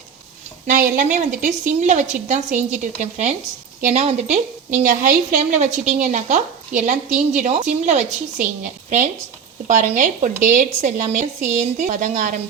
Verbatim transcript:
நான் எல்லாமே வந்துட்டு சிம்மில் வச்சுட்டு தான் செஞ்சுட்டு இருக்கேன் ஃப்ரெண்ட்ஸ். ஏன்னா வந்துட்டு நீங்கள் ஹை ஃப்ளேமில் வச்சுட்டிங்கன்னாக்கா எல்லாம் தீஞ்சிடும். சிம்மில் வச்சு செய்யுங்க ஃப்ரெண்ட்ஸ். பாருங்கள், இப்போ டேட்ஸ் எல்லாமே சேர்ந்து வதங்க ஆரம்பிச்சு.